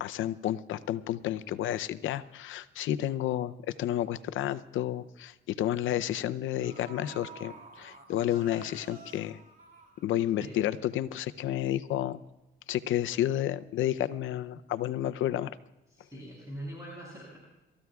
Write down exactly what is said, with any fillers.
hacia un punto, hasta un punto en el que pueda decir, ya, sí tengo, esto no me cuesta tanto, y tomar la decisión de dedicarme a eso, porque igual es una decisión que voy a invertir harto tiempo si es que me dedico, si es que decido de, dedicarme a, a ponerme a programar. Sí, al final igual va a ser